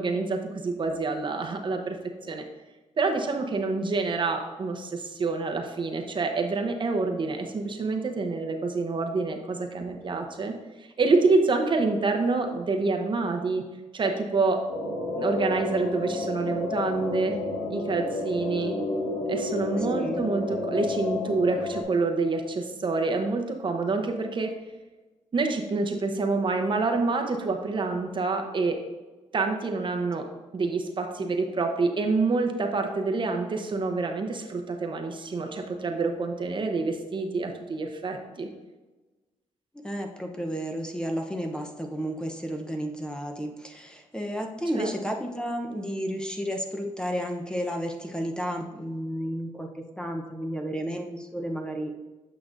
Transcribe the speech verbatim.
organizzato così quasi alla alla perfezione. Però diciamo che non genera un'ossessione alla fine, cioè è veramen è ordine, è semplicemente tenere le cose in ordine, cosa che a me piace, e li utilizzo anche all'interno degli armadi, cioè tipo l'organizer dove ci sono le mutande, i calzini e sono molto, Sì. molto co le cinture, cioè quello degli accessori, è molto comodo anche perché noi ci non ci pensiamo mai, ma l'armadio tu apri l'anta e tanti non hanno degli spazi veri e propri e molta parte delle ante sono veramente sfruttate malissimo, cioè potrebbero contenere dei vestiti a tutti gli effetti. È proprio vero, sì, alla fine basta comunque essere organizzati. Eh, a te invece Certo. capita di riuscire a sfruttare anche la verticalità, mm, in qualche stanza, quindi avere mensole, magari